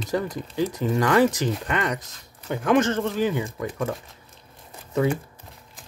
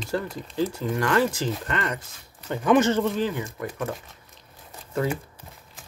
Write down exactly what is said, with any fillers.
seventeen, eighteen, nineteen packs. Wait, how much is supposed to be in here? Wait, hold up. Three,